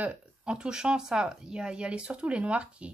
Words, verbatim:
Euh, en touchant ça, il y a, y a les, surtout les noirs qui,